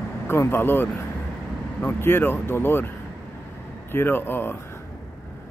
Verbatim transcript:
con valor. No quiero dolor, quiero uh,